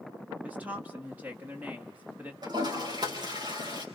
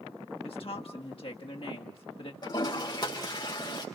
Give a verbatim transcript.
Miss Thompson had taken their names, but it...